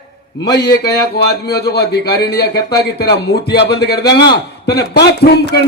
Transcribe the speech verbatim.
मैं ये कहा को आदमी हो जो अधिकारी ने यह कहता कि तेरा मुंह तिया बंद कर देगा तेने बाथरूम कर